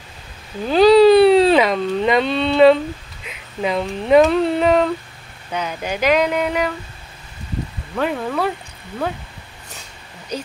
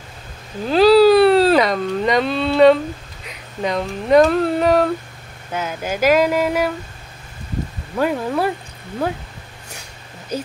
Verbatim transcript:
Hmm, nom nom nom, nom nom nom, da da da da nom. One more, one more, one more.